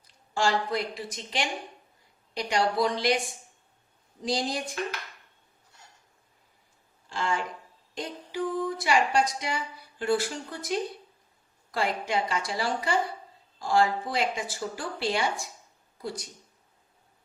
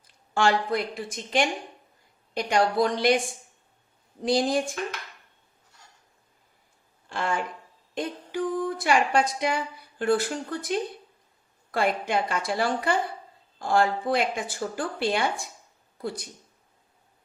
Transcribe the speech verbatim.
অল্প একটু চিকেন, এটাও বোনলেস নিয়ে নিয়েছি, আর একটু চার পাঁচটা রসুন কুচি, কয়েকটা কাঁচা লঙ্কা, অল্প একটা ছোট পেঁয়াজ কুচি।